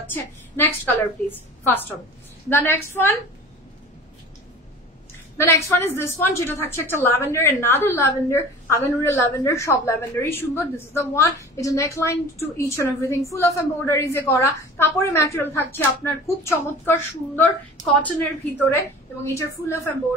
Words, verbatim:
আচ্ছা next colour please first হবে the next one The next one is this one. যেটা থাকছে একটা lavender, another lavender, Avenura lavender, shop lavender সুন্দর. This is the one. It's a neckline to each and everything, full of embroideries এ করা. কাপড়ের material থাকছে আপনার খুব চমৎকার সুন্দর কটনের ভিতরে এবং এটা full of embroidery